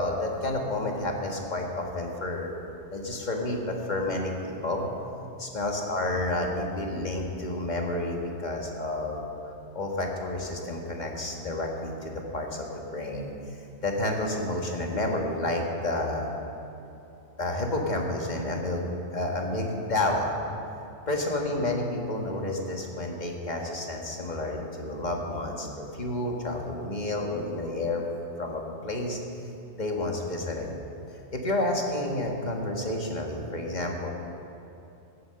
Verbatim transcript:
Uh, that kind of moment happens quite often for not just for me but for many people. Smells are uh, deeply linked to memory because uh, olfactory system connects directly to the parts of the brain that handles emotion and memory, like the uh, hippocampus and amyg- uh, amygdala. Personally, many people notice this when they catch a scent similar to a loved one's perfume, childhood meal, or even the air from a place they once visited. If you're asking uh, conversationally, for example,